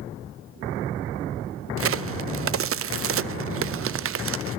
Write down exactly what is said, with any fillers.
(no speech)